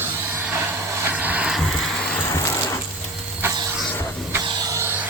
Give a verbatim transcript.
(no speech)